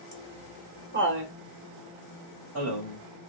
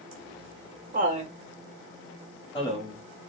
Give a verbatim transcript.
Hi. Hello.